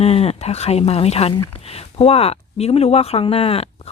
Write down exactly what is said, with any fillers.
ถ้าใครมาไม่ทันเพราะว่าบีก็ไม่รู้ว่าครั้งหน้า